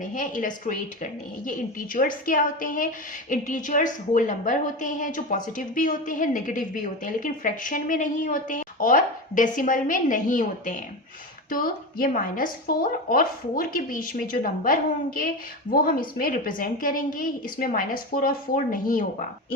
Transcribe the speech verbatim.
हैं, इलस्ट्रेट करने हैं। ये इंटीजर्स क्या होते हैं? इंटीजर्स होल नंबर होते हैं जो पॉजिटिव भी होते हैं, नेगेटिव भी होते हैं, लेकिन फ्रैक्शन में नहीं होते हैं और डेसिमल में नहीं होते हैं। तो ये माइनस फोर और फोर के बीच में जो नंबर होंगे वो हम इसमें रिप्रेजेंट करेंगे। इसमें माइनस फोर और फोर नहीं होगा।